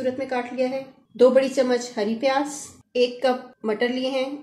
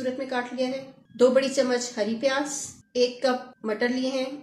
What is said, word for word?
सूरत में काट लिया है। दो बड़ी चम्मच हरी प्याज, एक कप मटर लिए हैं,